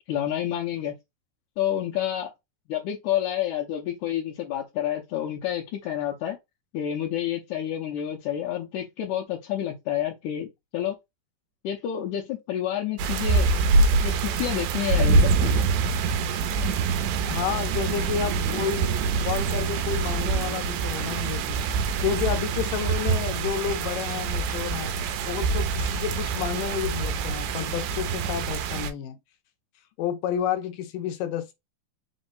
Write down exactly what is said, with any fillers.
खिलौना ही मांगेंगे। तो उनका जब भी कॉल आए या जो भी कोई इनसे बात कराए तो उनका एक ही कहना होता है कि मुझे ये चाहिए, मुझे वो चाहिए। और देख के बहुत अच्छा भी लगता है यार कि चलो, ये तो जैसे परिवार में चीजें, ये खुशियां देती हैं यार, ये सब चीजें। हाँ, जैसे कि अब कोई कॉल करके कोई मांगने वाला भी तो होना ही है। क्योंकि अभी के समय में जो लोग बड़े हैं, मैच्योर हैं, वो तो किसी के कुछ मांगने में भी सोचते हैं, पर बच्चों के साथ ऐसा नहीं है। वो परिवार के किसी भी सदस्य